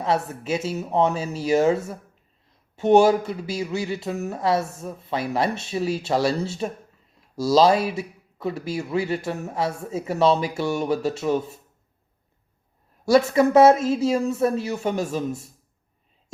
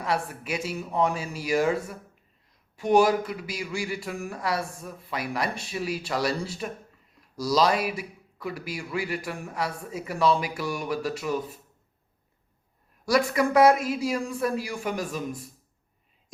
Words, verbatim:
as getting on in years. Poor could be rewritten as financially challenged. Lied could be rewritten as economical with the truth. Let's compare idioms and euphemisms.